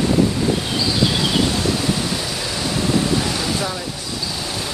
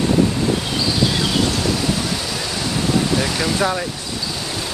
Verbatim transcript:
Here comes Alex.